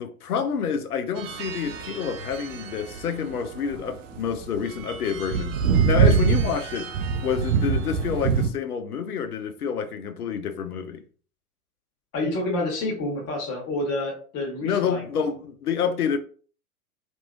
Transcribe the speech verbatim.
The problem is I don't see the appeal of having the second most, up, most uh, recent updated version. Now, Ash, when you watched it, was it, did it just feel like the same old movie, or did it feel like a completely different movie? Are you talking about the sequel, Mufasa, or the the recent? No, the, the the updated